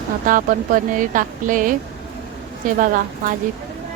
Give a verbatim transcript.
आता आपण पनीर टाकले. ते बघा माझी